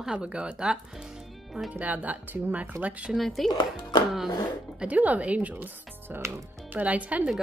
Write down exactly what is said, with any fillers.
I'll have a go at that. I could add that to my collection, I think. Um, I do love angels, so, but I tend to go